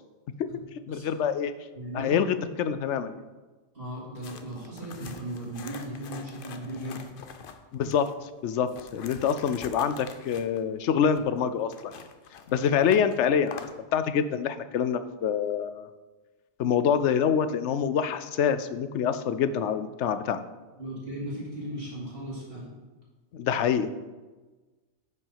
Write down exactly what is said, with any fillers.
من غير بقى إيه، هيلغي تفكيرنا تمامًا يعني. آه، ده لو لو حصلت المبرمجين هيحلوا مشاكل كتير جدًا. بالضبط، بالضبط، إن أنت أصلًا مش هيبقى عندك شغلانة برمجة أصلًا يعني. بس فعليًا، فعليًا أنا استمتعت جدًا إن إحنا اتكلمنا في في موضوع زي دوّة، لإن هو موضوع حساس وممكن يأثّر جدًا على المجتمع بتاعنا. لو اتكلمنا فيه كتير مش هنخلّص فعلًا. ده حقيقي.